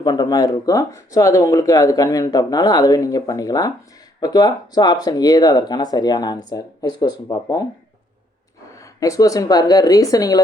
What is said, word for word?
பண்ணுற மாதிரி இருக்கும். ஸோ அது உங்களுக்கு அது கன்வீனியன்ட் அப்படின்னாலும் அதுவே நீங்கள் பண்ணிக்கலாம். ஓகேவா? ஸோ ஆப்ஷன் ஏ தான் அதற்கான சரியான ஆன்சர். நெக்ஸ்ட் கொஸ்டின் பார்ப்போம். நெக்ஸ்ட் கொஸ்டின் பாருங்கள். ரீசனிங்கில்